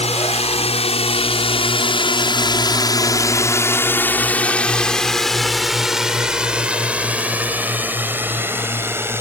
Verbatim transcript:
(no speech)